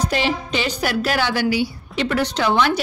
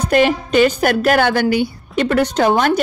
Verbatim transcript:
Test సరిగ్గా రాదండి। ఇప్పుడు స్టవ్ ఆన్